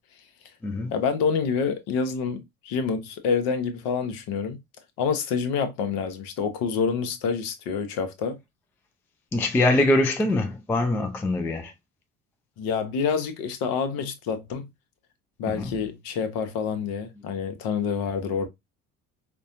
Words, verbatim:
Hı hı. Ya ben de onun gibi yazılım, remote, evden gibi falan düşünüyorum. Ama stajımı yapmam lazım. İşte okul zorunlu staj istiyor üç hafta. Hiçbir yerle görüştün mü? Var mı aklında bir yer? Ya birazcık işte abime çıtlattım. Hı hı. Belki şey yapar falan diye. Hani tanıdığı vardır orada.